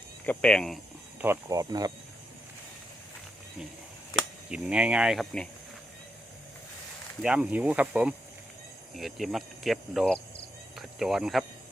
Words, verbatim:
กระแป้งทอดกรอบนะครับนี่กินง่ายๆครับนี่ย้ำหิวครับผมเดี๋ยวจะมาเก็บดอกขจรครับ